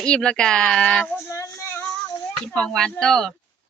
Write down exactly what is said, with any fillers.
อิ่มแล้วก็กินของหวานโต